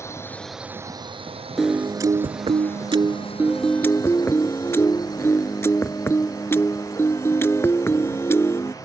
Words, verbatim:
(no speech)